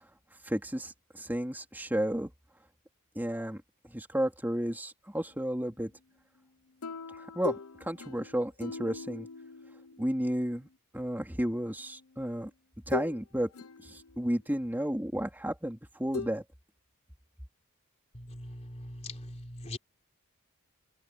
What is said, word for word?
fixes things. So yeah, his character is also a little bit, well, controversial, interesting. We knew uh, he was uh, dying, but he- we didn't know what happened before that.